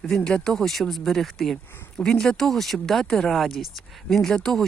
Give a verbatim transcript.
Він для того, щоб зберегти. Він для того, щоб дати радість. Він для того,